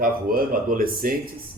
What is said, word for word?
estavam voando, adolescentes,